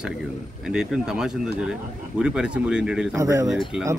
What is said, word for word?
അതിന്റെ ഏറ്റവും തമാശ എന്താ വെച്ചാൽ ഒരു പരസ്യം പോലും ഇതിന്റെ ഇടയിൽ ചെയ്തിട്ടില്ല.